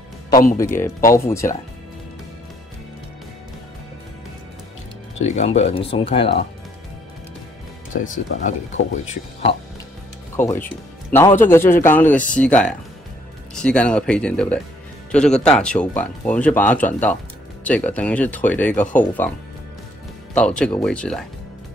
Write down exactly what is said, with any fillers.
盗墓笔给包覆起来。这里刚刚不小心松开了啊，再次把它给扣回去。好，扣回去。然后这个就是刚刚这个膝盖啊，膝盖那个配件对不对？就这个大球板，我们是把它转到这个等于是腿的一个后方，到这个位置来。